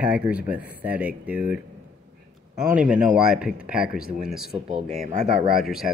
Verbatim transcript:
Packers are pathetic, dude. I don't even know why I picked the Packers to win this football game. I thought Rodgers had